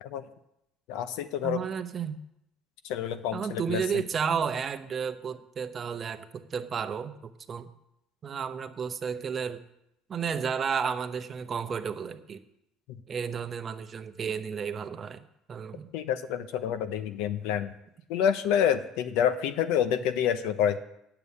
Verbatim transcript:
এখন আসেই তো ধরো, আমার কাছে ছেলেগুলো কম, এখন তুমি ছেলেগুলো যদি আছে। চাও অ্যাড করতে তাহলে অ্যাড করতে পারো লোকজন। আহ, আমরা ক্লোজ সার্কেলের মানে যারা আমাদের সঙ্গে কমফোর্টেবল আর কি, এই ধরনের মানুষজনকে নিলেই ভালো হয়। কারণ ঠিক আছে, তাহলে ছোটখাটো দেখি গেম প্ল্যান এগুলো আসলে দেখি, যারা ফ্রি থাকবে ওদেরকে দিয়ে আসলে করাই।